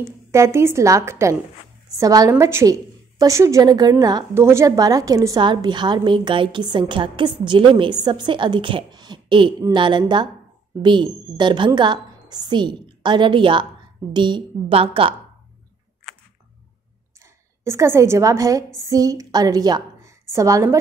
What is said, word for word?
तैंतीस लाख टन। सवाल नंबर छः, पशु जनगणना दो हज़ार बारह के अनुसार बिहार में गाय की संख्या किस जिले में सबसे अधिक है? ए नालंदा, बी दरभंगा, सी अररिया, डी बांका। इसका सही जवाब है सी अररिया। सवाल नंबर